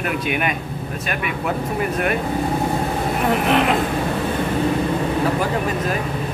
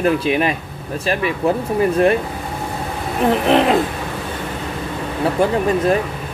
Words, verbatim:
Đường chỉ này nó sẽ bị quấn xuống bên dưới, nó quấn xuống bên dưới.